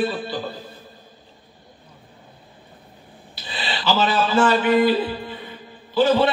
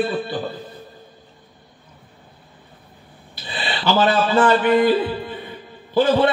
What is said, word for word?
করতে হবে। আমার আপনার বীর